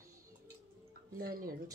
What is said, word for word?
नानीहरू